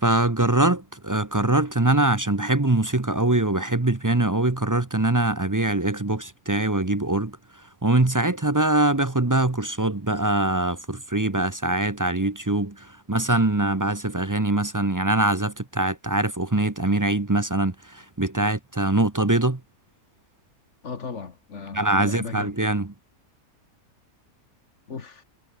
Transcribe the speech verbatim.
فجررت آه، قررت ان انا عشان بحب الموسيقى قوي وبحب البيانو قوي، قررت ان انا ابيع الاكس بوكس بتاعي واجيب اورج. ومن ساعتها بقى باخد بقى كورسات بقى فور فري بقى ساعات على اليوتيوب. مثلا بعزف اغاني، مثلا يعني انا عزفت بتاعت، عارف اغنية امير عيد مثلا بتاعت نقطة بيضة؟ اه طبعا، آه، انا بحبها عازفها على جدا. البيانو. اوف.